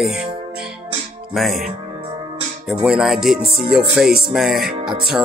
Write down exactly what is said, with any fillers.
Man, and when I didn't see your face, man, I turned